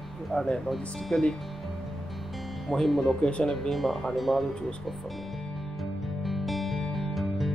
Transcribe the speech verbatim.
අනේ ලොජිස්ටිකලි මුහිම්ම ලොකේෂන් එක වීම අනිමාදු චූස් කොෆම